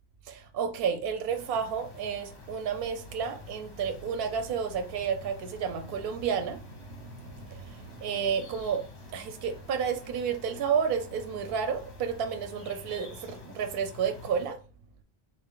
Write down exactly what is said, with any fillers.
Ok, el refajo es una mezcla entre una gaseosa que hay acá que se llama colombiana, eh, como, ay, es que para describirte el sabor es, es muy raro, pero también es un refle- refresco de cola.